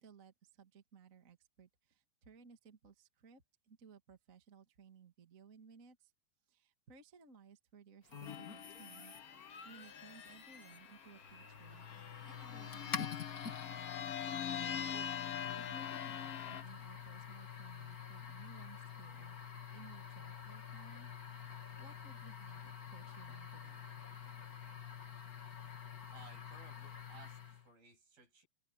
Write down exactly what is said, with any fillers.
to let a subject matter expert turn a simple script into a professional training video in minutes, personalized for their specific team. I mean, it turns everyone into a teacher and a learning partner. If you can imagine our personal trainer for any one skill in your job right now, what would you have it push you on today? I probably ask for a stretch